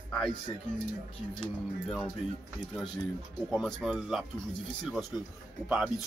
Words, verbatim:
Haïtien qui, qui vient dans un pays étranger, au commencement, là, toujours difficile parce que ou pas habitué